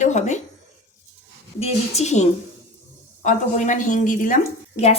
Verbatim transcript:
হবে। দিয়ে দিচ্ছি হিং, অল্প পরিমাণ হিং দিয়ে দিলাম। গ্যাস